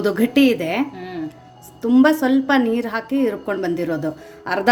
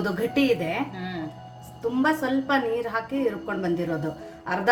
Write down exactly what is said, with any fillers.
ಗಟ್ಟಿ ಇದೆ, ತುಂಬ ಸ್ವಲ್ಪ ನೀರು ಹಾಕಿ ರುಬ್ಕೊಂಡು ಬಂದಿರೋದು. ಅರ್ಧ